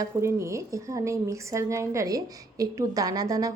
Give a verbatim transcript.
করে নিয়ে এখানে মিক্সার গ্রাইন্ডারে একটু দানা দানা